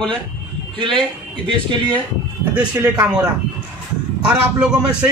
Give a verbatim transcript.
बोले इसलिए देश के लिए देश के लिए काम हो रहा और आप लोगों में सही